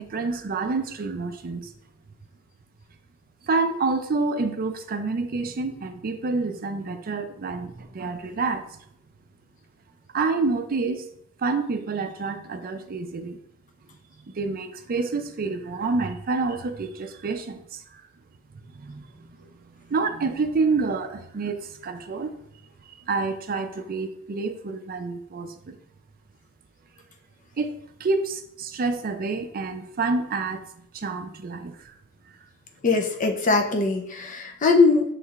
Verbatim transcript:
It brings balance to emotions. Fun also improves communication and people listen better when they are relaxed. I notice fun people attract others easily. They make spaces feel warm and fun also teaches patience. Not everything uh, needs control. I try to be playful when possible. It keeps stress away and fun adds charm to life. Yes, exactly. And